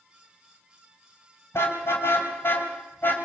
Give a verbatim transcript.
(no speech)